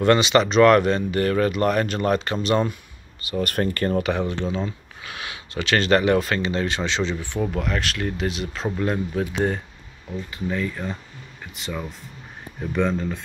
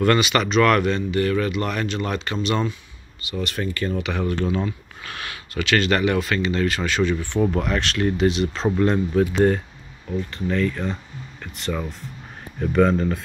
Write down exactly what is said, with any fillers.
We're gonna start driving, the red light, engine light comes on. So I was thinking, what the hell is going on? So I changed that little thing in there which I showed you before, but actually there's a problem with the alternator itself. It burned in the